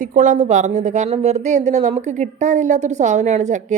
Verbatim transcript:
എത്തിക്കോളാം എന്ന് പറഞ്ഞത്. കാരണം വെറുതെ എന്തിനാ, നമുക്ക് കിട്ടാനില്ലാത്തൊരു സാധനമാണ് ചക്ക